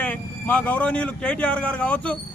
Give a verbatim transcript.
మా గౌరవనీయులు కేటీఆర్ గారు కావచ్చు,